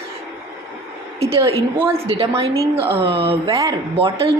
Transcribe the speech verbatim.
It uh, involves determining uh, where bottlenecks